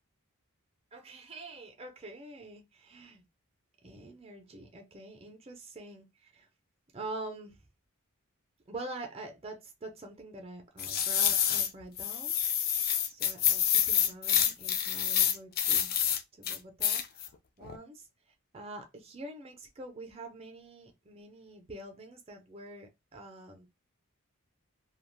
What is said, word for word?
Okay, okay. Energy. Okay, interesting. Um, well, I, I that's that's something that I I wrote I write down. So I, I keep in mind if I go to to Bogota once. Uh, here in Mexico, we have many many buildings that were um